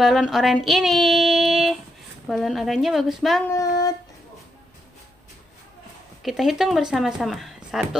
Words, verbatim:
balon oranye ini. Balon oranye bagus banget. Kita hitung bersama-sama. Satu,